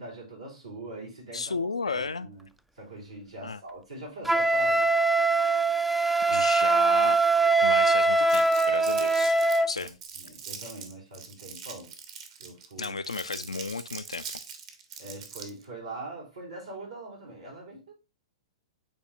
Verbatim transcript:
cidade é toda sua, e se der tá Sua, certo, é. né? Essa coisa de, de É. assalto. Você já foi assaltado? Já, mas faz muito tempo, graças a Deus. Você? Eu também, mas faz um tempão. Eu fui. Não, eu também, faz muito, muito tempo. É, foi, foi lá, foi nessa rua da Lama também. Ela é bem